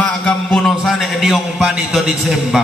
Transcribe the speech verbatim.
Makampuno sana diong panito Disemba.